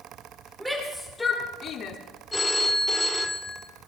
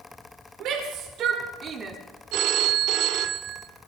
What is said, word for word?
Mister Penis.